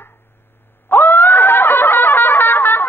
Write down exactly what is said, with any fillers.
(no speech)